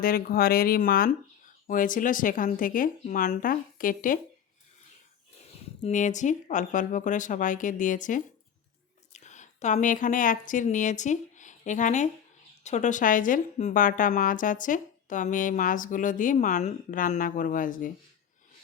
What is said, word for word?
আমাদের ঘরেরই মান হয়েছিল, সেখান থেকে মানটা কেটে নিয়েছি, অল্প অল্প করে সবাইকে দিয়েছে। তো আমি এখানে এক চির নিয়েছি। এখানে ছোট সাইজের বাটা মাছ আছে, তো আমি এই মাছগুলো দিয়ে মান রান্না করব আজকে।